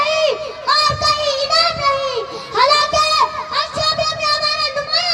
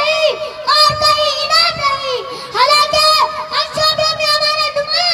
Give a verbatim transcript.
और कहीं इधर नहीं। हालांकि अच्छा भी हमारे